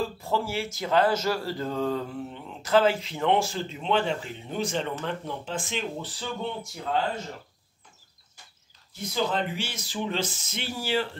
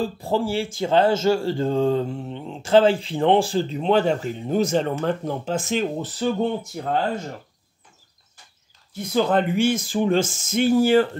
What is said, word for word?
Premier tirage de Travail Finance du mois d'avril. Nous allons maintenant passer au second tirage qui sera lui sous le signe